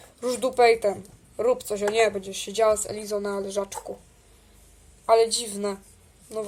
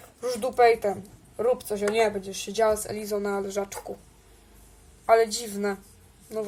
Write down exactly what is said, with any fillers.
Rusz dupę i ten. Rób coś, a nie będziesz siedziała z Elizą na leżaczku. Ale dziwne. No